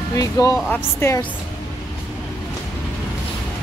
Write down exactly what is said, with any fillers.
We go upstairs.